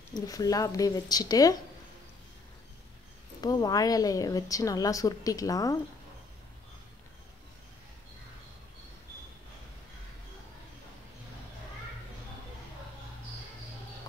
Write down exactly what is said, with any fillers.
இது ஃபுல்லாக அப்படியே வச்சுட்டு இப்போது வாழை இலையை வச்சு நல்லா சுருட்டிக்கலாம்.